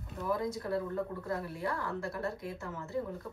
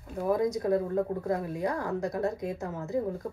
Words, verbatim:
அந்த orange colour உள்ளே கொடுக்குறாங்க இல்லையா, அந்த கலருக்கு ஏற்ற மாதிரி உங்களுக்கு